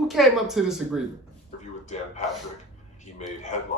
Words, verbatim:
Who came up to this agreement? Review with Dan Patrick. He made headlines.